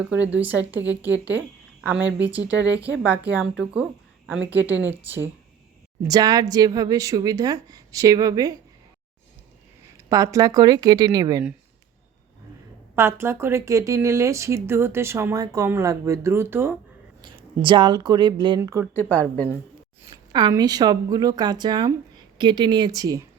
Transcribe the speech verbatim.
করে দুই সাইড থেকে কেটে আমের বিচিটা রেখে বাকি আমটুকু আমি কেটে নিচ্ছি। যার যেভাবে সুবিধা সেভাবে পাতলা করে কেটে নেবেন। পাতলা করে কেটে নিলে সিদ্ধ হতে সময় কম লাগবে, দ্রুত জাল করে ব্লেন্ড করতে পারবেন। আমি সবগুলো কাঁচা আম কেটে নিয়েছি।